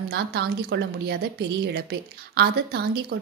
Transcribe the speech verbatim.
தான் தாங்கிக் கொள்ள முடியாத பெரிய இழப்பு. அதை தாங்கிக்